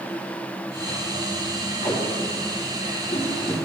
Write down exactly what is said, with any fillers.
(no speech)